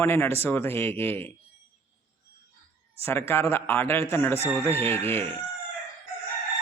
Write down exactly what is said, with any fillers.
ಚುನಾವಣೆ ನಡೆಸುವುದು ಹೇಗೆ? ಸರ್ಕಾರದ ಆಡಳಿತ ನಡೆಸುವುದು ಹೇಗೆ?